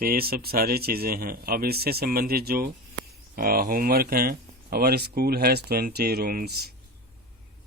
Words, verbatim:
तो ये सब सारी चीज़ें हैं। अब इससे संबंधित जो होमवर्क हैं, our school has twenty rooms.